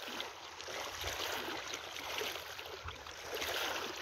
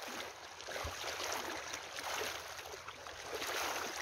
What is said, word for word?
(no speech)